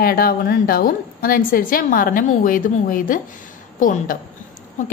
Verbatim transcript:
Add ആവണുണ്ടാവും. അതനുസരിച്ച് M R N A move ചെയ്ത് move ചെയ്ത് പോകുന്നുണ്ടാവും.